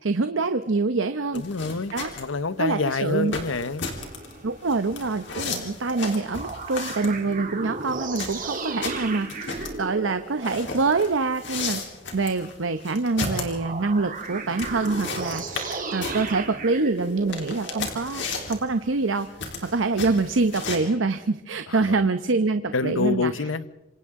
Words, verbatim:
thì hứng đá được nhiều dễ hơn. Đúng rồi, Đó, hoặc là ngón với tay lại cái dài sự hơn chẳng hạn. đúng rồi, đúng rồi, cái nhận tay mình thì ở mức trung, tại mình người mình cũng nhỏ con nên mình cũng không có thể nào mà, gọi là, có thể với ra, nhưng mà về về khả năng, về, à, năng lực của bản thân hoặc là, à, cơ thể vật lý thì gần như mình nghĩ là không có không có năng khiếu gì đâu, mà có thể là do mình siêng tập luyện á bạn, gọi là, mình siêng năng tập Cần luyện cù nên bù là siêng năng.